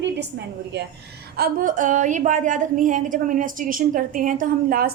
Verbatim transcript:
Dysmenorrhoea. अब ये बात याद रखनी है कि जब हम इन्वेस्टिगेशन करते हैं तो हम लास्ट